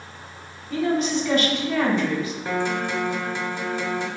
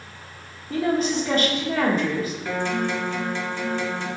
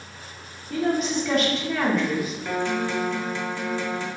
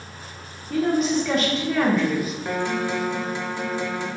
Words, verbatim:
You know Missus Gushington Andrews?